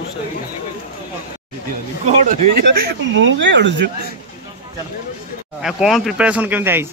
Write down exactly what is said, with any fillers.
कौन प्रिपरेशन केमती आई